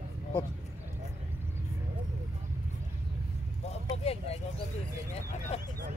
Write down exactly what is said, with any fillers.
Hop. Pobiegnę go, go nie?